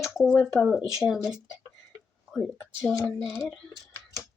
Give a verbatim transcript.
Випав ще лист колекціонера.